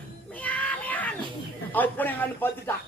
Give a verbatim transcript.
அவன் பூனை எங்கன்னு பார்த்துட்டான்.